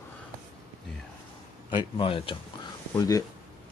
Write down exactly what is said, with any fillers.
ね、はい、まあやちゃんこれで